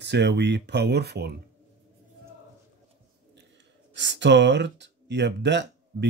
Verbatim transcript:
تساوي powerful. start يبدأ